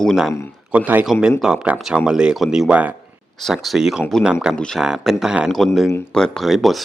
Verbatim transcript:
ผู้นำคนไทยคอมเมนต์ตอบกลับชาวมาเลคนนี้ว่าศักดิ์ศรีของผู้นำกัมพูชาเป็นทหารคนหนึ่งเปิดเผยบท